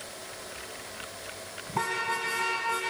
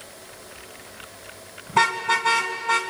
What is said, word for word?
(no speech)